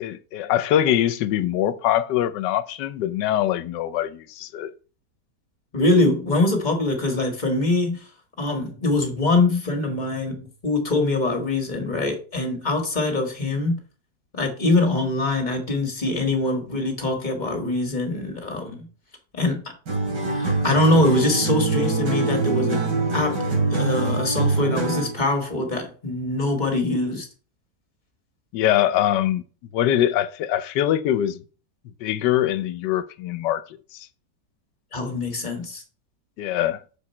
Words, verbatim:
It, it I feel like it used to be more popular of an option, but now, like, nobody uses it. Really? When was it popular? 'Cause, like, for me, um, there was one friend of mine who told me about Reason, right? And outside of him, like, even online, I didn't see anyone really talking about Reason, um, and I I don't know, it was just so strange to me that there was an app, uh, a software that was this powerful that nobody used. Yeah, um, what did it I fe I feel like it was bigger in the European markets. That would make sense. Yeah.